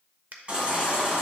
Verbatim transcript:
(no speech)